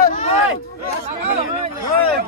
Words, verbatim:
Hey!